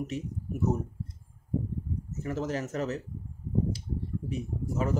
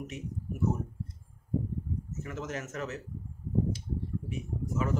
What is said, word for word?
কোনটি ভুল? এখানে তোমাদের অ্যান্সার হবে বি, ঘরোয়া